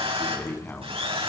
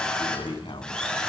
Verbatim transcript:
He ate now.